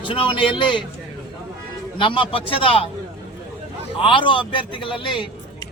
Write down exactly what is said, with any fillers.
ಚುನಾವಣೆಯಲ್ಲಿ ನಮ್ಮ ಪಕ್ಷದ ಆರು ಅಭ್ಯರ್ಥಿಗಳಲ್ಲಿ